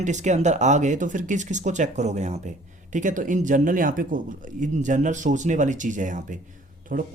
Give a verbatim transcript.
इसके अंदर आ गए तो फिर किस किस को चेक करोगे यहाँ पे, ठीक है। तो इन जनरल यहाँ पे इन जनरल सोचने वाली चीज़ है यहाँ पे, थोड़ा